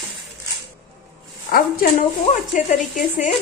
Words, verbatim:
अब चनों को अच्छे तरीके से